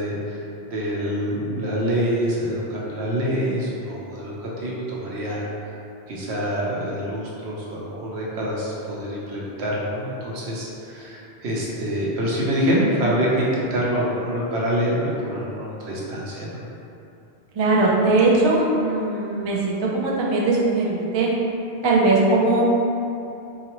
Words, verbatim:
de del las leyes, educar las leyes o educativo, tomaría quizá, eh, lustros o a lo mejor décadas poder implementarlo, ¿no? Entonces, este, pero sí me dijeron que habría que intentarlo a lo mejor en paralelo y ponerlo en otra instancia, ¿no? Claro, de hecho, mm, me siento como también de sugerirte, tal vez como